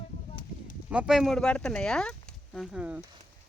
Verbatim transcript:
ముప్పై మూడు పడుతున్నాయా?